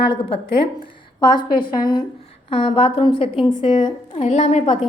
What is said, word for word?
நாளுக்கு பத்து. Wash basin, bathroom settings எல்லாமே பார்த்திங்கன்னா